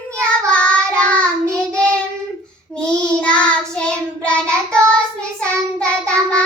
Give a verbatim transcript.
मीनाक्षीं प्रणतोऽस्मि सन्ततम्।